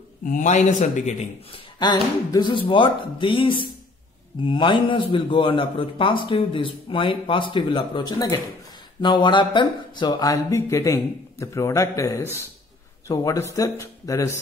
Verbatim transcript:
minus I'll be getting. And this is what these minus will go and approach positive, this positive will approach negative. Now what happened? So I'll be getting the product is, so what is that? That is